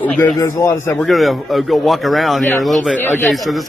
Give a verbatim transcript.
There's a lot of stuff. We're going to uh, go walk around yeah, here a little bit. Okay, yeah, so this